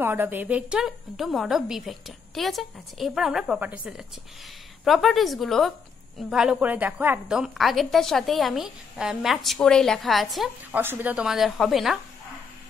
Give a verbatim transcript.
mod of a vector into mod of b vector ঠিক আছে আচ্ছা এরপর আমরা প্রপার্টিসে যাচ্ছি প্রপার্টিস গুলো ভালো করে দেখো একদম আগেরটার সাথেই আমি ম্যাচ করেই লেখা আছে অসুবিধা তোমাদের হবে না